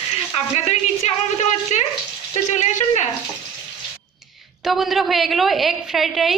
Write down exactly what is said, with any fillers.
আপনাদেরই নিচ্ছে আমার মতো হচ্ছে, তো চলে আসুন না। তো বন্ধুরা হয়ে গেল এগ ফ্রাইড রাইস।